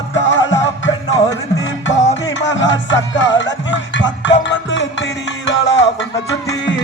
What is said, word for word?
காலா பெண்ணோருந்தி பாவி மகா சக்காலத்தி பக்கம் வந்து திரியிறளா உன்னை சுத்தி